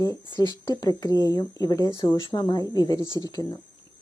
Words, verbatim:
സൃഷ്ടി പ്രക്രിയയും ഇവിടെ സൂക്ഷ്മമായി വിവരിച്ചിരിക്കുന്നു.